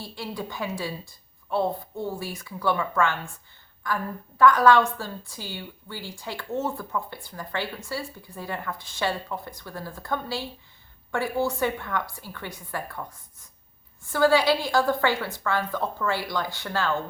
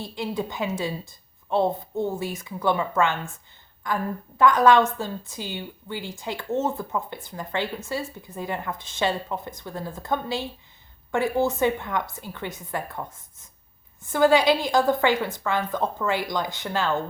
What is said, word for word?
independent of all these conglomerate brands. And that allows them to really take all of the profits from their fragrances because they don't have to share the profits with another company, but it also perhaps increases their costs. So are there any other fragrance brands that operate like Chanel?